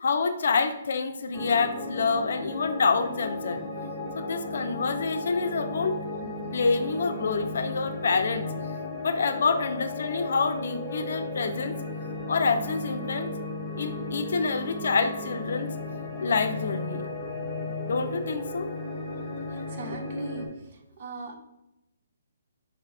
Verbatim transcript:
how a child thinks, reacts, love, and even doubts themselves. So this conversation is about blaming or glorifying our parents, but about understanding how deeply their presence or absence impacts in each and every child children's life journey. Don't you think so? Exactly. Uh,